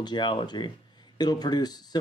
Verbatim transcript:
geology. It'll produce